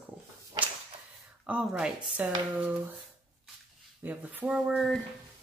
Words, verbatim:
Cool. All right, so we have the forward.